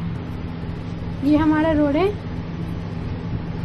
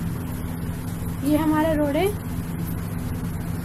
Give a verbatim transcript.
ये हमारा रोड है।